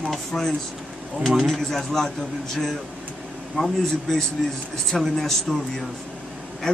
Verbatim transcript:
My friends, all mm-hmm. my niggas that's locked up in jail. My music basically is, is telling that story of